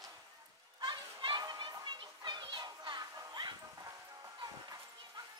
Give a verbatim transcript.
Aber die Straße müssen wir nicht verlieren, Sarah. Wir machen